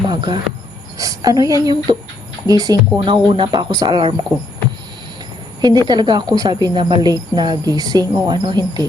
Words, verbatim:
Umaga. Ano yan yung gising ko? Nauna pa ako sa alarm ko. Hindi talaga ako sabi na malate na gising o ano, hindi.